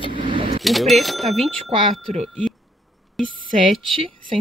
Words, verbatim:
O preço tá vinte e quatro e sete centavos.